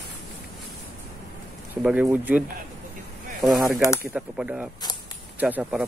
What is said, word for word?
sebagai wujud penghargaan kita kepada jasa para